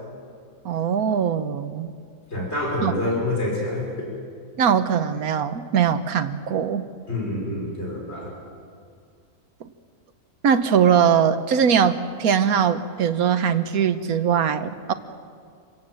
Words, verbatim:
哦，那我想到可能真的会再讲。那我可能没有没有看过。嗯嗯，可能吧。那除了就是你有偏好，比如说韩剧之外，哦，